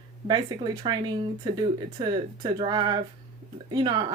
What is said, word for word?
basically training to do to to drive. You know,